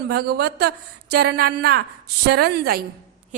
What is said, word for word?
भगवत चरणांना शरण जाईन.